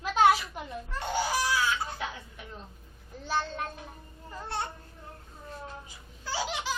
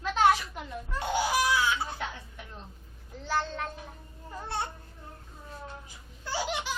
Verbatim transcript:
Mataas ang talon. Mataas ang talon. La la la.